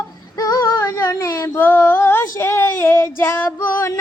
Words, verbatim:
দুজনে বসে যাব।